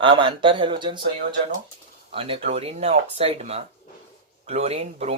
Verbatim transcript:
આમ આંતર હેલોજન સંયોજનો અને ક્લોરીનના ઓક્સાઇડમાં ક્લોરીન બ્રોમિન